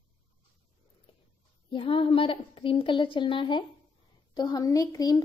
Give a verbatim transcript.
यहाँ हमारा cream colour चलना है, तो हमने क्रीम